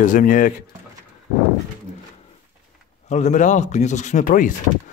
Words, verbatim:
Zeměk. Ale jdeme dál, klidně to zkusíme projít.